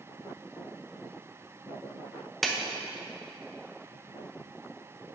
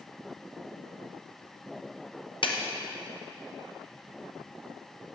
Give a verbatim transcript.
(no speech)